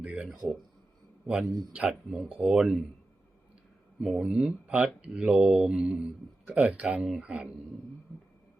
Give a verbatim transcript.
เดือนหกวันฉัตรมงคลหมุนพัดลมเอ้ยกังหัน